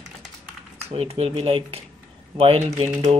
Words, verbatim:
So it will be like while window